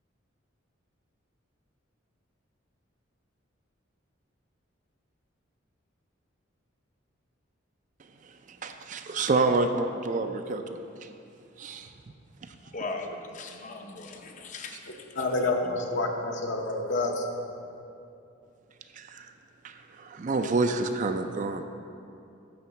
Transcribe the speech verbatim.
السلام عليكم ورحمة الله وبركاته. وعليكم السلام ورحمة الله وبركاته. My voice is kind of gone.